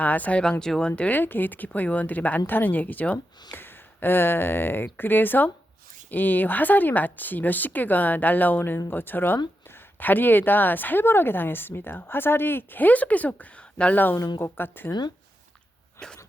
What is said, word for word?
아살방지 요원들, 게이트키퍼 요원들이 많다는 얘기죠. 에, 그래서 이 화살이 마치 몇십 개가 날아오는 것처럼 다리에다 살벌하게 당했습니다. 화살이 계속 계속 날아오는 것 같은